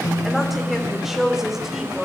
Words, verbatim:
and not to him who chose his teeth